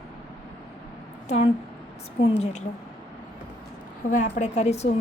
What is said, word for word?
ત્રણ સ્પૂન જેટલો. હવે આપણે કરીશું